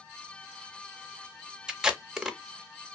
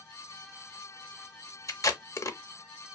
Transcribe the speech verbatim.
(no speech)